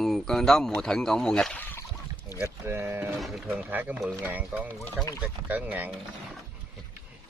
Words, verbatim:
Con đó mùa thuận còn mùa nghịch. Nghịch thường thường thả cái mười ngàn con trống cỡ ngàn.